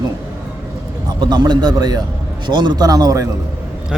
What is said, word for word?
അപ്പം നമ്മൾ എന്താ പറയുക, ഷോ നിർത്താനാണോ പറയുന്നത്?